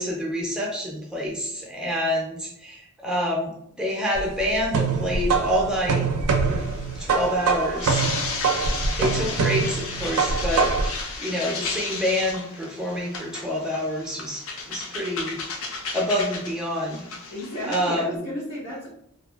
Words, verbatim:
to the reception place, and um, they had a band that played all night, twelve hours. They took breaks, of course, but you know, the same band performing for twelve hours was, was pretty above and beyond. Exactly. Um, I was going to say that's